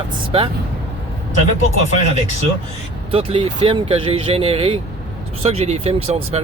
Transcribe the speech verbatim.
participants. Je savais pas quoi faire avec ça. Tous les films que j'ai générés, c'est pour ça que j'ai des films qui sont disparus.